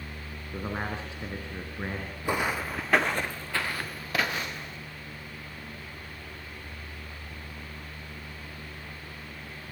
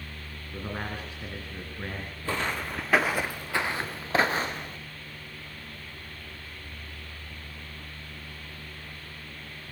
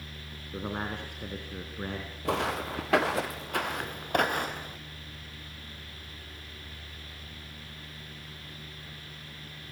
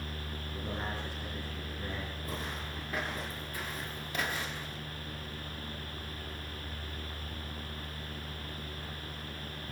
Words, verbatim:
with the lattice extended to the granite.